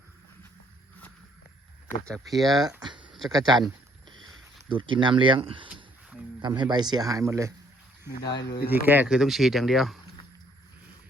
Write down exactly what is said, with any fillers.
เกิดจากเพี้ยจักรจันทร์ดูดกินน้ำเลี้ยงทำให้ใบเสียหายหมดเลยไม่ได้เลยวิธีแก้คือต้องฉีดอย่างเดียว